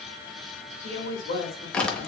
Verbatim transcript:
He always was.